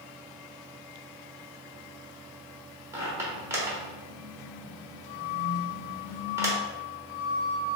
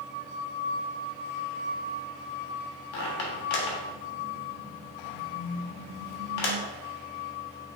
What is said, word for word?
(no speech)